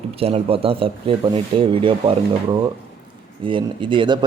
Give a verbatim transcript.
YouTube channel பார்த்தா subscribe பண்ணிவிட்டு video பாருங்கள் ப்ரோ. இது என் இது எதை